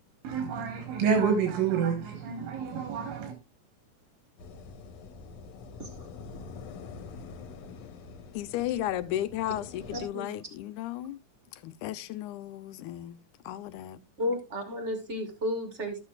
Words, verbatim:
That would be cool though. He said he got a big house. You could do like, you know, confessionals and all of that. I want to see food taste